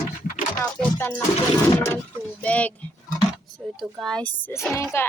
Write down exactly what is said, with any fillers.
Kaputan na po namin ng tubig. So ito guys. So,